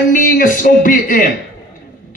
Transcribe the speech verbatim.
Ning S O B M